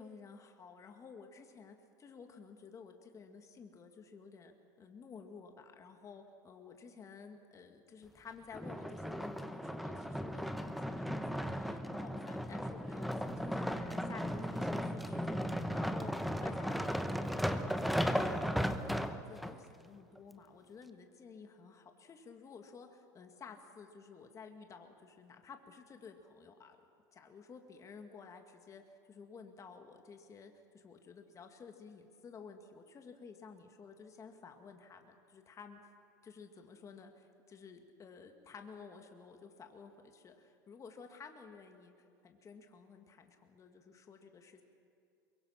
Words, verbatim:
常非常好。然后我之前就是我可能觉得我这个人的性格就是有点呃懦弱吧，然后呃我之前呃就是他们在问我这些问题的时候，其实我也不想告诉但是我觉得今天下一个问题就是我觉得你的建议很好，确实，如果说，嗯、呃，下次就是我再遇到，就是哪怕不是这对朋友啊，假如说别人过来直接就是问到我这些，就是我觉得比较涉及隐私的问题，我确实可以像你说的，就是先反问他们，就是他们就是怎么说呢，就是呃，他们问我什么，我就反问回去。如果说他们愿意很真诚、很坦诚的，就是说这个事情。